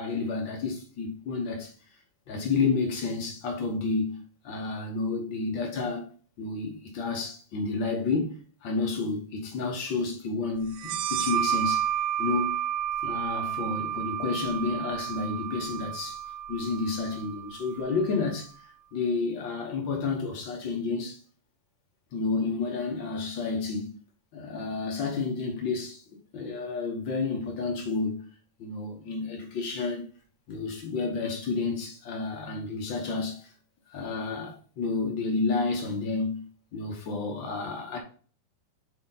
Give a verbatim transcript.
relevant. That is the one that that really makes sense out of the uh, you know the data you know, it has in the library, and also it now shows the one which makes sense. You know, uh, for for the question being asked by the person that's using the search engine. So if you are looking at the uh, importance of search engines, you know, in modern uh, society, uh, search engine plays a very important role, you know, in education, you know, s- whereby students uh, and researchers, uh, you know, they relies on them, you know, for uh,